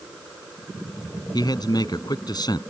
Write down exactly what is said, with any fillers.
He had to make a quick descent